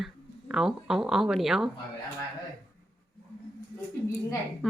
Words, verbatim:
เอาเอาเอาวันนี้เอายิงได้